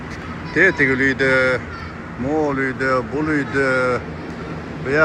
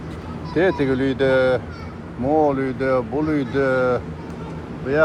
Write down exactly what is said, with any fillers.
Tetigülüydü, moğluydu, buluydu.